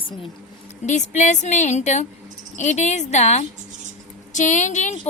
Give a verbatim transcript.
displacement. Displacement, it is the change in